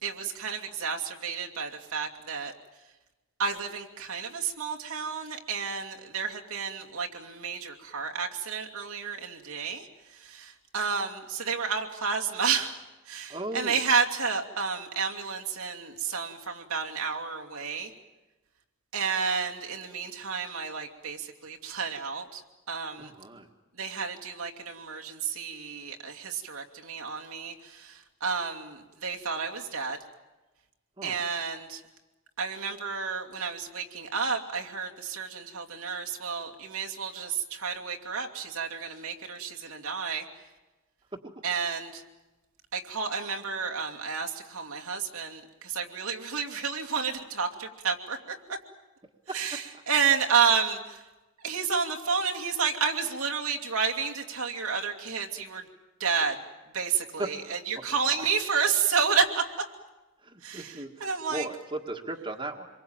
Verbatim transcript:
it was kind of exacerbated by the fact that I live in kind of a small town, and there had been like a major car accident earlier in the day. Um, so they were out of plasma. Oh. And they had to um, ambulance in some from about an hour away. And in the meantime, I like basically bled out. Um, oh, they had to do like an emergency hysterectomy on me. Um, they thought I was dead. Oh. And I remember when I was waking up, I heard the surgeon tell the nurse, well, you may as well just try to wake her up. She's either going to make it or she's going to die. And I call. I remember um, I asked to call my husband because I really, really, really wanted a Doctor Pepper. And um, he's on the phone and he's like, I was literally driving to tell your other kids you were dead, basically, and you're calling me for a soda. And I'm like, oh, flip the script on that one.